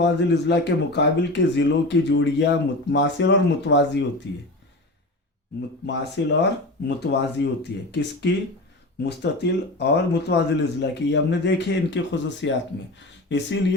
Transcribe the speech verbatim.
मुतवाज़िल अज़ला के मुकाबिल के ज़िलों की जोड़ियाँ मुतमासिल और मुतवाज़ी होती है, मुतमासिल और मुतवाज़ी होती है। किसकी? मुस्ततिल और मुतवाज़िल अज़ला की। ये हमने देखे इनके खुसूसियात में। इसीलिए